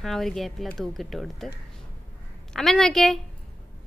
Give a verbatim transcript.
ആ ഒരു ഗ്യാപ്പിലാണ് തൂക്കിട്ട് കൊടുത്ത്. അമ്മ നോക്കേ,